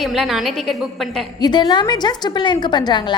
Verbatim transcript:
நானே ticket book பண்ணிட்டேன். இது எல்லாமே ஜஸ்ட் ட்ரிபிள் நைனுக்கு பண்றாங்களா?